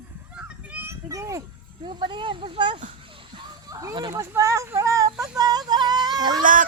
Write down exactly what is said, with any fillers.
Sige, yung pa rin, bas-bas. Sige, bas-bas, bas-bas, bas-bas.